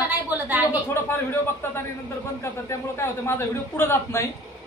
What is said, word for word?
नाही बोलत आहे. थोडंफार व्हिडिओ बघतात आणि नंतर बंद करतात, त्यामुळे काय होतं माझा व्हिडिओ पुढे जात नाही.